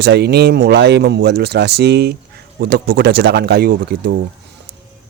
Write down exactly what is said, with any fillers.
Saya ini mulai membuat ilustrasi untuk buku dan cetakan kayu begitu.